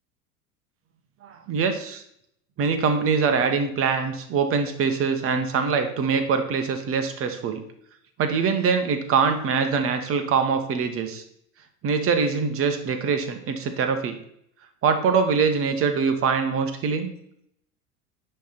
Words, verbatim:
Yes, many companies are adding plants, open spaces, and sunlight to make workplaces less stressful. But even then, it can't match the natural calm of villages. Nature isn't just decoration, it's a therapy. What part of village nature do you find most healing?